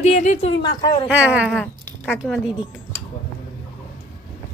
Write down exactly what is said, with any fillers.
দিয়ে দি তুমি মাখায় ওরে। হ্যাঁ হ্যাঁ হ্যাঁ কাকিমা দিদি